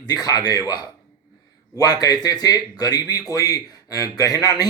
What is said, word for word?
दिखा गए वह वह कहते थे गरीबी कोई गहना नहीं